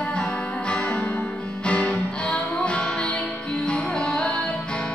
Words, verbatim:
(no speech)